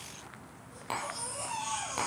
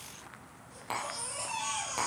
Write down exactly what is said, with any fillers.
(no speech)